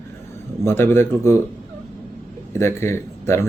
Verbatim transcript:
മാതാപിതാക്കൾക്ക് ഇതൊക്കെ തരണം